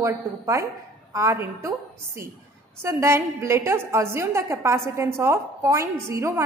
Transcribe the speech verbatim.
over two pi R into C. So then let us assume the capacitance of zero point zero one